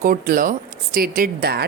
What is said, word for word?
court law stated that